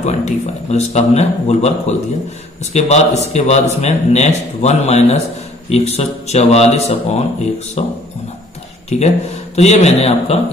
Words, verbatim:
पच्चीस, मतलब इसका हमने होल बार खोल दिया। उसके बाद इसके बाद इसमें नेक्स्ट वन माइनस एक सौ चवालीस अपॉन एक सौ उनहत्तर, ठीक है। तो ये मैंने आपका